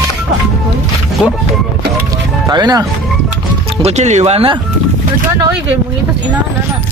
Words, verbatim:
Tayo na. Kutsiliwan na. Ito na, uy. Gaya mong itas inahan na.